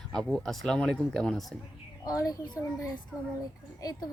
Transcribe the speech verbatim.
আপু আসসালামু আলাইকুম, কেমন আছেন? ওয়ালাইকুম আসসালাম ভাই, আসসালামু আলাইকুম। এই তো